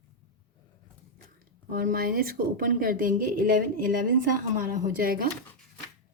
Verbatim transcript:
और माइनस को ओपन कर देंगे। इलेवन इलेवन सा हमारा हो जाएगा।